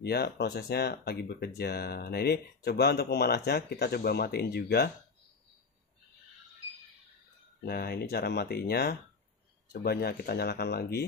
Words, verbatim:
dia prosesnya lagi bekerja. Nah ini coba untuk pemanasnya kita coba matiin juga. Nah ini cara matiinnya, cobanya kita nyalakan lagi.